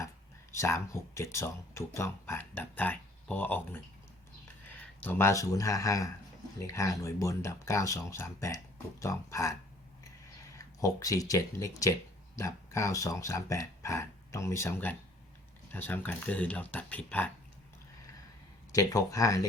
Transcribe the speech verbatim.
สาม หก เจ็ด สองถูกต้องผ่านดับได้เพราะว่าออกหนึ่งต่อมาศูนย์ ห้า ห้าเลขห้าหน่วยบนดับเก้า สอง สาม แปดถูกต้องผ่านหก สี่ เจ็ดเลขเจ็ดดับเก้า สอง สาม แปดผ่านต้องมีซ้ำกันถ้าซ้ำกันก็คือเราตัดผิดพลาดเจ็ด หก ห้าเล